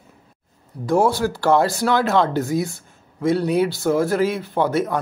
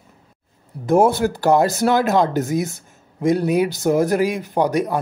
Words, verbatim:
Those with carcinoid heart disease will need surgery for the